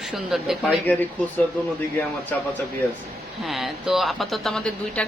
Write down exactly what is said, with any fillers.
সুন্দর দেখুন, পাইকারি খুচরা দুটো দিকে আমার চাপাচাপি আছে। হ্যাঁ, তো আপাতত আমাদের দুইটা